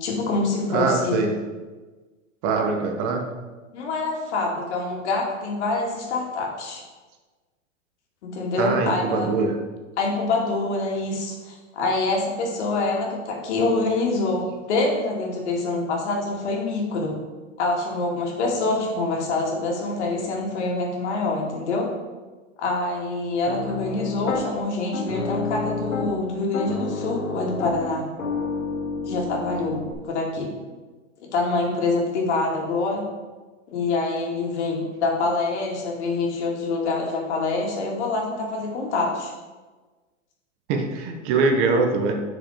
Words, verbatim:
Tipo como se Ah, fosse sei. Fábrica, né? não é a fábrica, é um lugar que tem várias startups, entendeu? Ah, Aí ela, incubadora. a incubadora, isso. Aí essa pessoa, ela que, tá, que organizou. Teve os eventos desse ano passado, só foi micro. Ela chamou algumas pessoas, conversaram sobre o assunto, aí esse ano foi um evento maior, entendeu? Aí ela que organizou, chamou gente, veio até um cara do, do Rio Grande do Sul, ou é do Paraná, que já trabalhou por aqui. Ele tá numa empresa privada agora. E aí ele vem dar palestra, ver gente de outros lugares da palestra, aí eu vou lá tentar fazer contatos. Que legal, tu vai.